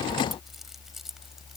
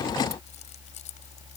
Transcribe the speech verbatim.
(no speech)